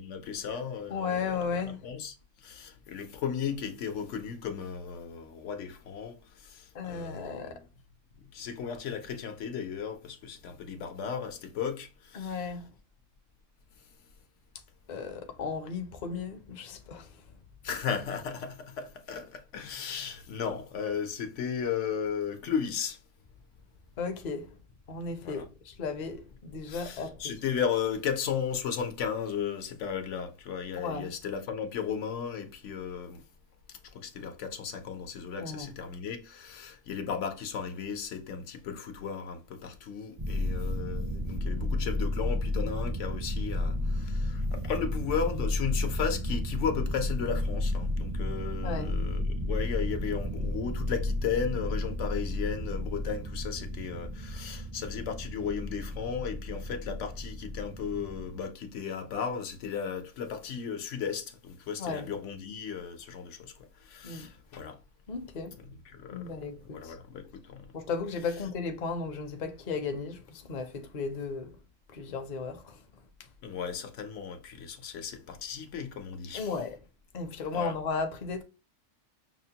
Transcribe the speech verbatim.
on appelait ça, Ouais, ouais, euh, ouais. la France. Et le premier qui a été reconnu comme euh, roi des Francs, euh, Euh, qui s'est converti à la chrétienté d'ailleurs, parce que c'était un peu des barbares à cette époque. ouais. Euh, Henri premier, je sais pas. Non, euh, c'était euh, Clovis. Ok, en effet, Voilà. je l'avais déjà appris. C'était vers euh, quatre cent soixante-quinze, euh, ces périodes-là. Tu vois, il y a- il y Ouais, a- c'était la fin de l'Empire romain, et puis euh, je crois que c'était vers quatre cent cinquante dans ces eaux-là que ça s'est ouais. terminé. Il y a les barbares qui sont arrivés, ça a été un petit peu le foutoir un peu partout. Et euh, donc il y avait beaucoup de chefs de clan, et puis t'en as un qui a réussi à, à prendre le pouvoir dans- sur une surface qui équivaut à peu près à celle de la France, hein. Donc Ouais. euh, ouais, il y avait en gros toute l'Aquitaine, euh, région parisienne, euh, Bretagne, tout ça, c'était, euh, ça faisait partie du royaume des Francs. Et puis en fait la partie qui était un peu, euh, bah, qui était à part, c'était la- toute la partie euh, sud-est. Donc tu vois, c'était la Ouais. Burgondie, euh, ce genre de choses, quoi. Mm. Voilà. Ok. Donc, euh, Bah voilà, écoute. voilà. Bah écoute, Bon, on- je t'avoue que j'ai pas compté les points, donc je ne sais pas qui a gagné. Je pense qu'on a fait tous les deux plusieurs erreurs. ouais, certainement. Et puis l'essentiel, c'est de participer, comme on dit. Ouais. Et puis au moins on Voilà. aura appris des